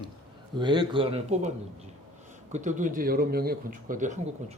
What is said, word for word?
왜 그 안을 뽑았는지. 그때도 이제 여러 명의 건축가들, 한국 건축